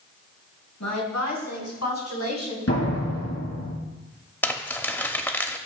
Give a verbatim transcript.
My advice and expostulation